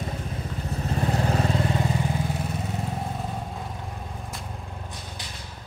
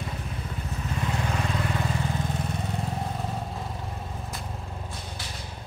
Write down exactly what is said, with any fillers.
(no speech)